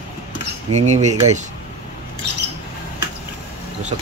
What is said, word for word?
ngingiwi guys. Tusok